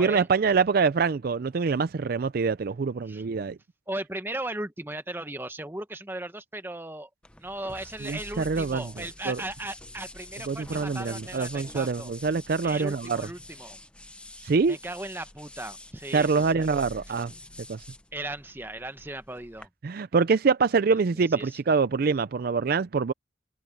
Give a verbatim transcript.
en España en la época de Franco. No tengo ni la más remota idea, te lo juro por mi vida. O el primero o el último, ya te lo digo. Seguro que es uno de los dos, pero no es el, el último. El, al, al, al primero fue el que mataron en Alfonso González, Carlos Arias Navarro. El último. ¿Sí? Me cago en la puta. Sí. Carlos Arias Navarro. Ah, qué cosa. El ansia, el ansia me ha podido. ¿Por qué se pasa el río Mississippi? Sí, por Chicago, por Lima, por Nueva Orleans, por